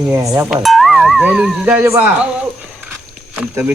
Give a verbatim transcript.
ને રે પર આ જઈનું જીજાજો બા અને તમે